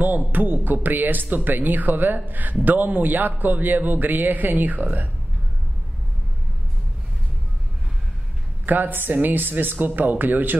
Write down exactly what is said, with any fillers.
mom puku prijestupe njihove, domu Jakovljevu grijehe njihove. Kad se mi svi skupa uključujemo